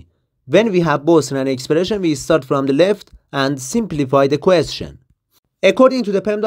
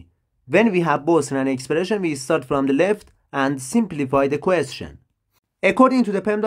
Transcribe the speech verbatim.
When we have Boltzmann expression, we start from the left and simplify the question. According to the P E M